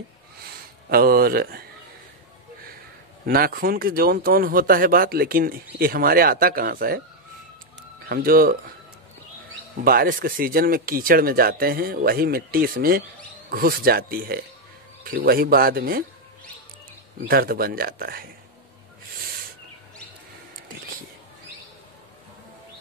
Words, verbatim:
और नाखून की जोन तोन होता है बात, लेकिन ये हमारे आता कहाँ से है। हम जो बारिश के सीजन में कीचड़ में जाते हैं वही मिट्टी इसमें घुस जाती है, फिर वही बाद में दर्द बन जाता है।